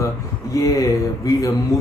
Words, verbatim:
ये